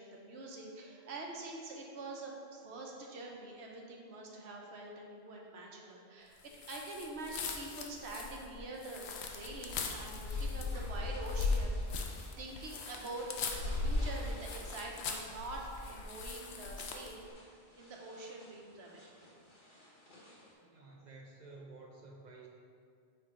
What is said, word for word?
music, and since it was a first journey, everything must have felt new and magical. It I can imagine people standing near the railing and looking at the wide ocean, thinking about the future with the excitement, not knowing the state in the ocean beneath them. Yeah, that's uh, what surprised